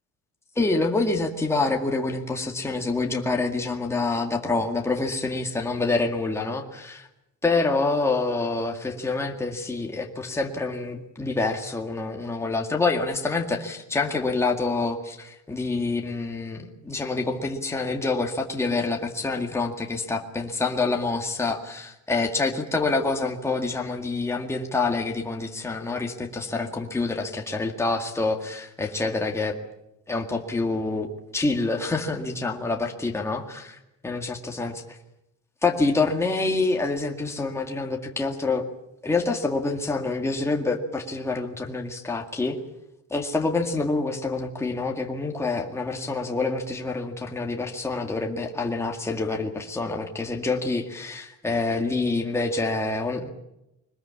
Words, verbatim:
Sì, lo puoi disattivare pure quell'impostazione se vuoi giocare, diciamo, da, da pro, da professionista, non vedere nulla, no? Però effettivamente sì, è pur sempre un- diverso uno, uno con l'altro. Poi onestamente c'è anche quel lato di, mh, diciamo, di competizione del gioco, il fatto di avere la persona di fronte che sta pensando alla mossa, eh, c'hai tutta quella cosa un po', diciamo, di ambientale che ti condiziona, no? Rispetto a stare al computer, a schiacciare il tasto, eccetera, che è un po' più chill, diciamo, la partita, no? In un certo senso. Infatti i tornei, ad esempio, stavo immaginando più che altro, in realtà stavo pensando, mi piacerebbe partecipare ad un torneo di scacchi e stavo pensando proprio questa cosa qui, no? Che comunque una persona se vuole partecipare ad un torneo di persona dovrebbe allenarsi a giocare di persona, perché se giochi eh, lì invece on-